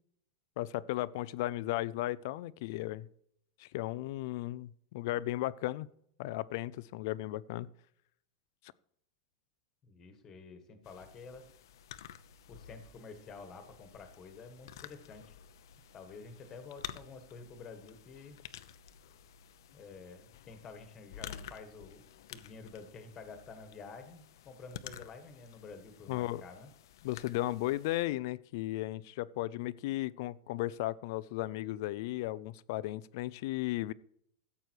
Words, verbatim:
Passar pela Ponte da Amizade lá e tal, né? Que é, acho que é um lugar bem bacana. Aparenta ser um lugar bem bacana. Isso, e sem falar que ela, o centro comercial lá para comprar coisa é muito interessante. Talvez a gente até volte com algumas coisas pro Brasil que é, quem sabe a gente já não faz o, o dinheiro que a gente vai gastar na viagem, comprando coisa lá e vendendo no Brasil por mais caro, né? Você deu uma boa ideia aí, né? Que a gente já pode meio que con- conversar com nossos amigos aí, alguns parentes, pra gente